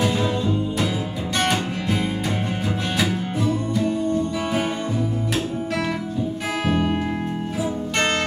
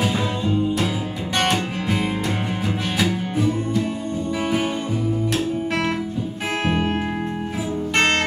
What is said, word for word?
(no speech)